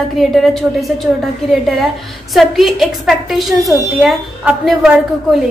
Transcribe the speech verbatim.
Creator है, छोटे से छोटा क्रिएटर है, सबकी एक्सपेक्टेशंस होती है अपने वर्क को लेकर।